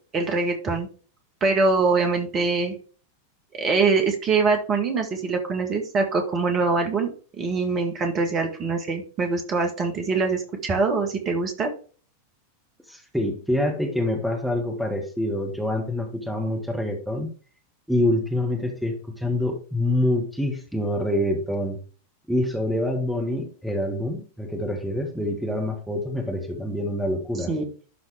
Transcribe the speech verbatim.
el reggaetón, pero obviamente eh, es que Bad Bunny, no sé si lo conoces, sacó como nuevo álbum y me encantó ese álbum, no sé, me gustó bastante. Si lo has escuchado o si te gusta. Sí, fíjate que me pasa algo parecido. Yo antes no escuchaba mucho reggaetón y últimamente estoy escuchando muchísimo reggaetón. Y sobre Bad Bunny, el álbum al que te refieres, debí tirar más fotos, me pareció también una locura. Sí.